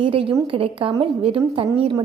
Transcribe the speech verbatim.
நீரையும் கிடைக்காமல் வெறும் தண்ணீர்